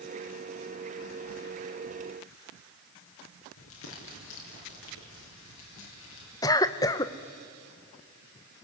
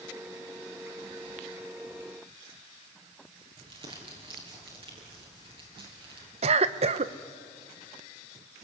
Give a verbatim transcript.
(no speech)